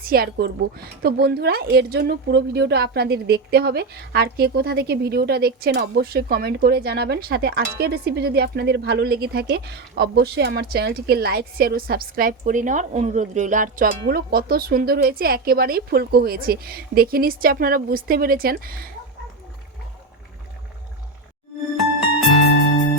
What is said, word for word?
Share করব। তো বন্ধুরা এর জন্য পুরো ভিডিওটা আপনাদের দেখতে হবে। আর কে কোথা থেকে ভিডিওটা দেখছেন অবশ্যই কমেন্ট করে জানাবেন। সাথে আজকের রেসিপি যদি আপনাদের ভালো লেগে থাকে অবশ্যই আমার চ্যানেলটিকে লাইক শেয়ার ও সাবস্ক্রাইব করে নেওয়ার অনুরোধ রইল। আর চপগুলো কত সুন্দর হয়েছে, একেবারেই ফুলকো হয়েছে, দেখে নিশ্চয়ই আপনারা বুঝতে পেরেছেন।